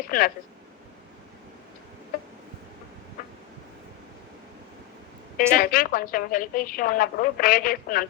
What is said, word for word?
కొంచెం health issue ఉన్నప్పుడు ప్రే చేస్తున్నాను